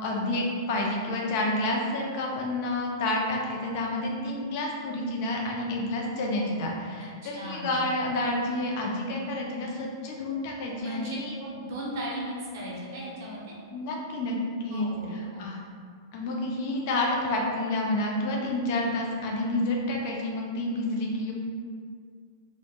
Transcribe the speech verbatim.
अगदी एक पायली किंवा चार ग्लास जर का आपण अ, ताट टाकले, तर त्यामध्ये तीन ग्लास तुरीची डाळ आणि एक ग्लास चण्याची डाळ. तर तुरी अच्छा. डाळ डाळ जी आहे आजी काय करायची ना, स्वच्छ धुवून टाकायची आणि म्हणजे ती दोन दोन ताळी मिक्स करायचे का ह्याच्यामध्ये? नक्की, हो, नक्कीच. हो, हो. आ, मग ही डाळ रात्रीला म्हणा किंवा तीन चार तास आधी भिजत टाकायची. मग ती भिजली की